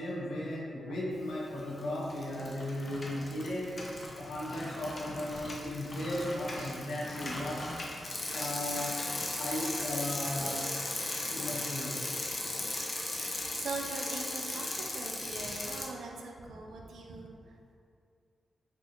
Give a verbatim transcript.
With, with my photography, I will create hundreds of photos based on that what uh, I uh, imagine. So you're being a photographer today. Wow, that's so cool. What do you